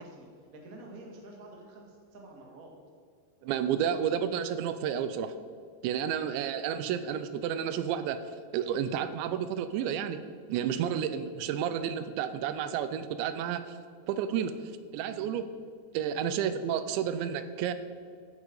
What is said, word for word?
لكن انا وهي مش شفناش بعض غير خمس ست سبع مرات. تمام. وده وده برضه انا شايف ان هو كفايه قوي بصراحه. يعني انا آه، انا مش شايف، انا مش مضطر ان انا اشوف واحده. آه، انت قعدت معاها برضه فتره طويله يعني يعني مش مره اللي مش المره دي اللي كنت كنت قاعد معاها ساعه واتنين، انت كنت قاعد معاها فتره طويله. اللي عايز اقوله آه، انا شايف ان هو صادر منك ك